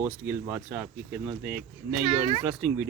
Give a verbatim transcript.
host Gill बादशाह आपकी खिदमत में एक नई और इंटरेस्टिंग वीडियो